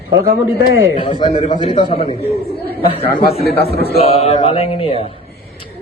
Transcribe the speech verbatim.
Kalau kamu di teh? Selain dari fasilitas apa nih? Jangan fasilitas terus dong. Paling ini ya.